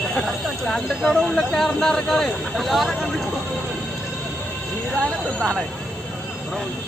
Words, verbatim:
കണ്ടിട്ടുള്ള കേരളക്കാരെ എല്ലാവരും കണ്ടിട്ടു.